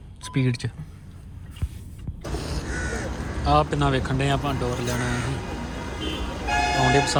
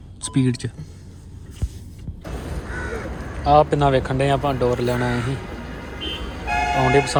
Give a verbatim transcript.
Speed 'ਚ। ਆਹ ਪਿੰਨਾ ਵੇਖਣ ਦੇ ਆਪਾਂ ਡੋਰ ਲੈਣਾ ਅਸੀਂ ਆਉਂਦੇ